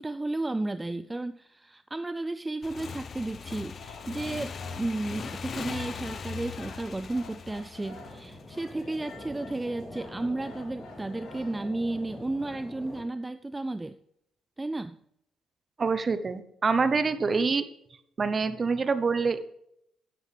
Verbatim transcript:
টা হলেও আমরা দায়ী। কারণ আমরা তাদের সেইভাবে থাকতে দিচ্ছি যে উম সেখানে সরকারে সরকার গঠন করতে আসছে। সে থেকে যাচ্ছে তো থেকে যাচ্ছে। আমরা তাদের তাদেরকে নামিয়ে এনে অন্য আরেকজনকে আনার দায়িত্ব তো আমাদের। তাই না? অবশ্যই তাই। আমাদেরই তো এই, মানে তুমি যেটা বললে